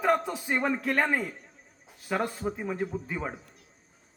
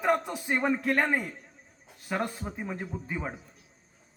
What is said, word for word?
मंत्राचं सेवन केल्याने सरस्वती म्हणजे बुद्धी वाढते.